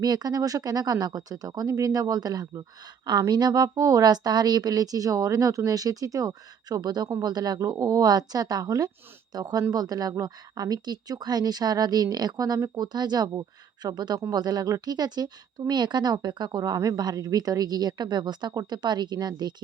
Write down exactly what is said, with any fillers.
তুমি এখানে বসে কেন কান্না করছো? তখনই বৃন্দা বলতে লাগলো, আমি না বাপু রাস্তা হারিয়ে ফেলেছি, শহরে নতুন এসেছি তো। সভ্য তখন বলতে লাগলো, ও আচ্ছা তাহলে? তখন বলতে লাগলো, আমি কিচ্ছু খাইনি সারাদিন, এখন আমি কোথায় যাব? সভ্য তখন বলতে লাগলো, ঠিক আছে তুমি এখানে অপেক্ষা করো, আমি বাড়ির ভিতরে গিয়ে একটা ব্যবস্থা করতে পারি কিনা দেখি।